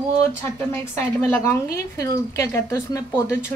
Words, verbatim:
वो छत पे मैं एक साइड में लगाऊंगी, फिर क्या कहते हैं उसमें पौधे